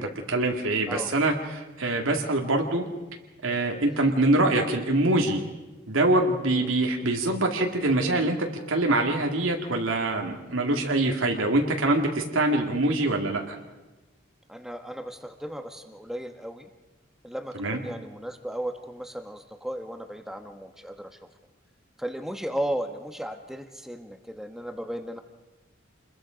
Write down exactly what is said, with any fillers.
أنت بتتكلم في إيه، بس آه. أنا آآ باسأل برضه آآ أنت من رأيك الemoji دوّة بي بي بيضبّط حتّة المشاعر اللي أنت بتتكلم عليها ديّة والّا ما لوش أي فايدة، وأنت كمان بتستعمل emoji والّا لأ؟ أنا أنا باستخدمها بس م قليل أوي، لمّا تكون تمام. يعني مناسبة أو تكون مثلًا أصدقائي وأنا بعيد عنهم ومش قادر أشوفهم. فالemoji آه، الemoji عدّلت سِنّة كده، إن أنا بابين إن أنا